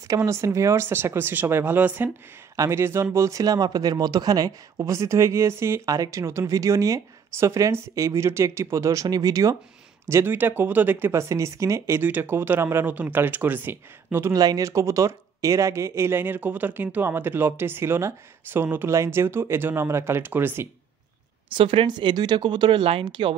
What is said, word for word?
কেমন আছেন ভিউয়ার্স, আশা করছি সবাই ভালো আছেন। আমি রিজন বলছিলাম, আপনাদের মধ্যখানে উপস্থিত হয়ে গিয়েছি আরেকটি নতুন ভিডিও নিয়ে। সো ফ্রেন্ডস, এই ভিডিওটি একটি প্রদর্শনী ভিডিও। যে দুইটা কবুতর দেখতে পাচ্ছেন স্ক্রিনে, এই দুইটা কবুতর আমরা নতুন কালেক্ট করেছি, নতুন লাইনের কবুতর। এর আগে এই লাইনের কবুতর কিন্তু আমাদের লফটে ছিল না। সো নতুন লাইন যেহেতু, এজন্য আমরা কালেক্ট করেছি। সো ফ্রেন্ডস, এই দুইটা কবুতরের লাইন কি